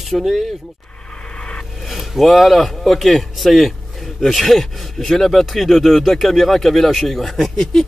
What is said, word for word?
Voilà, ok, ça y est. J'ai la batterie de, de, de la caméra qui avait lâché. Quoi.